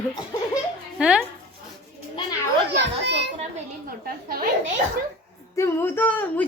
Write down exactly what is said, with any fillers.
હું તો